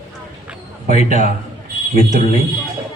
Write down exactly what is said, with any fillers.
బయట మిత్రుల్ని